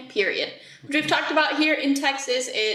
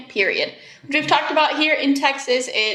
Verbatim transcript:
period. What we've talked about here in Texas is